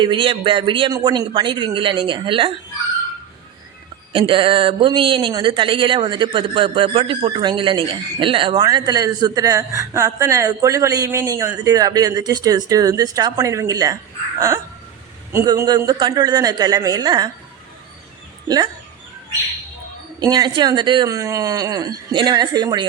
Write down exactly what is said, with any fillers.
விடிய விடியாம கூட நீங்கள் பண்ணிடுவீங்களா நீங்கள் இல்லை? இந்த பூமியை நீங்கள் வந்து தலைகீழாக வந்துட்டு இப்போ இப்போ புரட்டி போட்டுருவீங்களா நீங்கள் இல்லை? வானத்தில் சுற்றுற அத்தனை கொள்ளுகளையுமே நீங்கள் வந்துட்டு அப்படியே வந்துட்டு ஸ்டே ஸ்டே வந்து ஸ்டாப் பண்ணிடுவீங்கல்ல? ஆ உங்கள் உங்கள் உங்கள் கண்ட்ரோல் தானே இருக்குது எல்லாமே இல்லை இல்லை? நீங்கள் நினச்சா வந்துட்டு என்ன வேணால் செய்ய முடியும்.